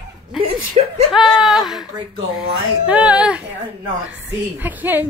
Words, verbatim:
Break the light. Uh, I cannot see. I can't.